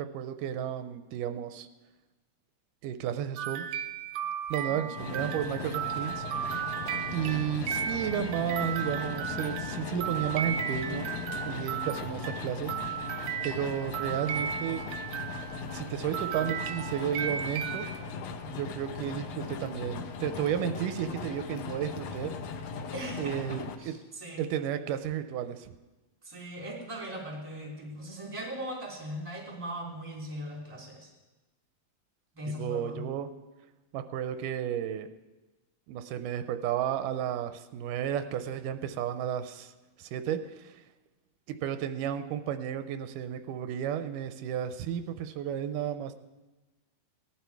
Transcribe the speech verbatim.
Recuerdo que eran, digamos, eh, clases de Zoom. No, no eran Zoom, eran por Microsoft Teams. Y sí era más, digamos, sí, sí se le ponía más empeño y dedicación a esas clases. Pero realmente, si te soy totalmente sincero y honesto, yo creo que disfruté también. Te, te voy a mentir si es que te digo que no disfruté el, el, sí. el tener clases virtuales. Sí, esta también la parte de tipo, se sentía como vacaciones, nadie tomaba muy en serio las clases. De esa Tipo, forma. yo me acuerdo que, no sé, me despertaba a las nueve, las clases ya empezaban a las siete. Y pero tenía un compañero que, no sé, me cubría y me decía, sí, profesora, él nada más